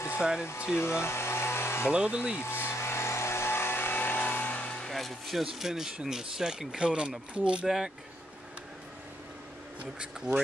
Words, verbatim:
decided to uh, blow the leaves. Guys are just finishing the second coat on the pool deck. Looks great.